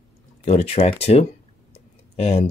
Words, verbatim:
Go to track two, and